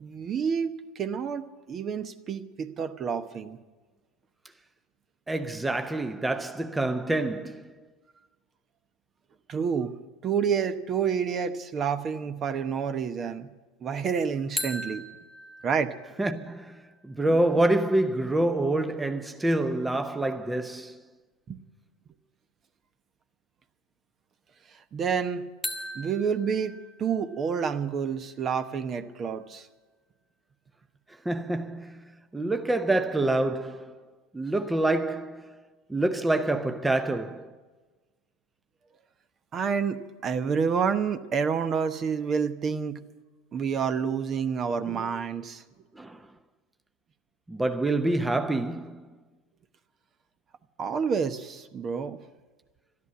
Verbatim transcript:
We cannot even speak without laughing. Exactly, that's the content. True. Two, idiots, two idiots laughing for no reason. Viral instantly. Right? Bro, what if we grow old and still laugh like this? Then we will be two old uncles laughing at clouds. Look at that cloud. Look like looks like a potato. And everyone around us is, will think we are losing our minds. But we'll be happy. Always, bro.